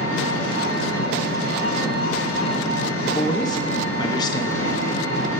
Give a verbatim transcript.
Boys, understand.